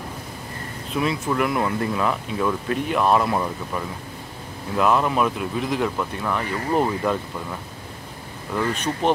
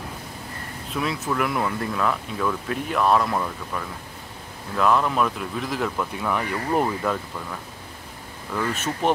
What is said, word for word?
Swimming பூல்னு வந்தீங்கன்னா இங்கே ஒரு பெரிய ஆலமரம் இருக்குது பாருங்கள். இந்த ஆலமரத்தோட விருதுகள் பார்த்திங்கன்னா எவ்வளோ இதாக இருக்குது பாருங்கள். அதாவது சூப்பர்